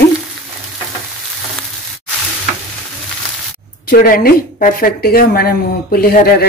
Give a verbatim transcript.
చూడండి పర్ఫెక్ట్ గా మనము పులిహోర